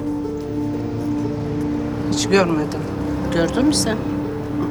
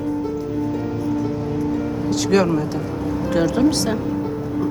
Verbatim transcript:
Hiç görmedim. Gördün mü sen?